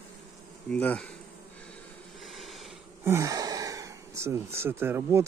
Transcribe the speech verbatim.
Да. С, с этой работы